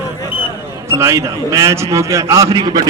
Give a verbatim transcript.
ਖਲਾਈ ਦਾ match ਮੁੱਕ ਗਿਆ। ਆਖਰੀ ਕਬੱਡੀ